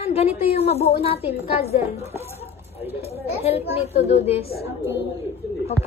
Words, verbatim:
Ganito yung mabuo natin, Kazel. Help me to do this. Okay.